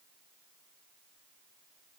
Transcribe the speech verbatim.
(no speech)